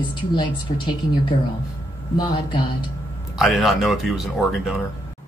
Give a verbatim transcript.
His two legs for taking your girl. My God. I did not know if he was an organ donor.